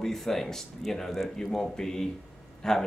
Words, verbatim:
be things, you know, that you won't be having